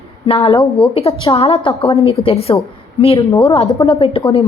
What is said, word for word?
నాలో ఓపిక చాలా తక్కువని మీకు తెలుసు. మీరు నోరు అదుపులో పెట్టుకొని